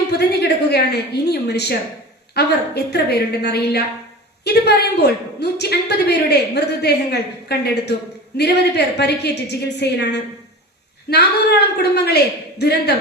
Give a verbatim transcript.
പുതഞ്ഞു കിടക്കുകയാണ് ഇനിയും മനുഷ്യർ. അവർ എത്ര പേരുണ്ടെന്നറിയില്ല. ഇത് പറയുമ്പോൾ നൂറ്റി അൻപത് പേരുടെ മൃതദേഹങ്ങൾ കണ്ടെടുത്തു. നിരവധി പേർ പരിക്കേറ്റ് ചികിത്സയിലാണ്. നാനൂറോളം കുടുംബങ്ങളെ ദുരന്തം